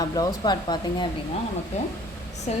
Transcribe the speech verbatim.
blouse part பார்த்திங்க அப்படின்னா நமக்கு